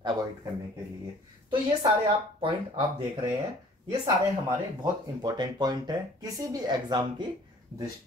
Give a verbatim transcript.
Avoid करने के लिए। तो ये सारे आप पॉइंट आप देख रहे हैं, ये सारे हमारे बहुत इंपॉर्टेंट पॉइंट है किसी भी एग्जाम की दृष्टि